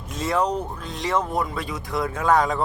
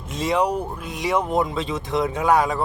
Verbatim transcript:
เลี้ยวเลี้ยววนไปยูเทิร์นข้างล่างแล้วก็